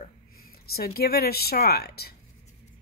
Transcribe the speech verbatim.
So give it a shot.